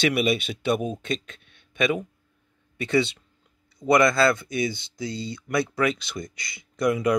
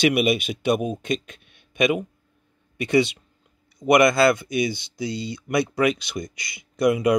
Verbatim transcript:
simulates a double kick pedal, because what I have is the make break switch going directly